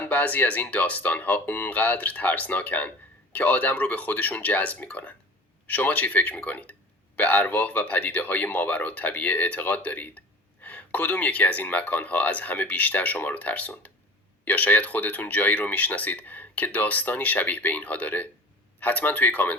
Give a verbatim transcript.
بعضی از این داستان‌ها اونقدر ترسناکن که آدم رو به خودشون جذب میکنن. شما چی فکر میکنید؟ به ارواح و پدیده‌های ماورالطبیعه اعتقاد دارید؟ کدوم یکی از این مکان‌ها از همه بیشتر شما رو ترسوند؟ یا شاید خودتون جایی رو میشناسید که داستانی شبیه به اینها داره؟ حتما توی کامنت